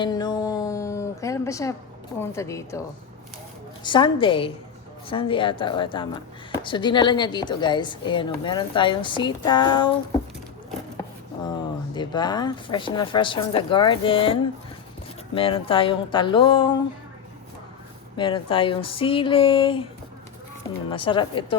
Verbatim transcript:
Nung, kailan ba siya pumunta dito? Sunday. Sunday ata, o tama. So, dinala niya dito, guys. Ayan o, meron tayong sitaw. Oh, diba? Fresh na fresh from the garden. Meron tayong talong. Meron tayong sili. Hmm, masarap ito.